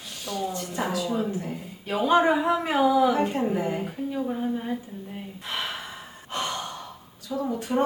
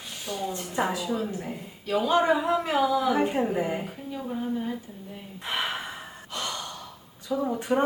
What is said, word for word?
또 진짜 뭐 아쉬운데 영화를 하면 할 텐데 음, 큰 욕을 하면 할 텐데 저도 뭐 드라마